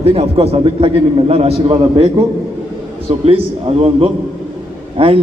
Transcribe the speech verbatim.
think of course ಅದಕ್ಕಾಗಿ ನಿಮ್ಮೆಲ್ಲರ ಆಶೀರ್ವಾದ ಬೇಕು. ಸೊ ಪ್ಲೀಸ್ ಅದೊಂದು. ಆ್ಯಂಡ್